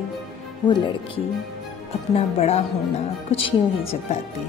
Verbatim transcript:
वो लड़की अपना बड़ा होना कुछ यूं ही जताती